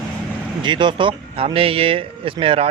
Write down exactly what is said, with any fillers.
जी दोस्तों, हमने ये इसमें